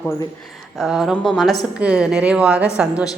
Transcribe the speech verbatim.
போகுது. ரொம்ப மனசுக்கு நிறைவாக சந்தோஷம்.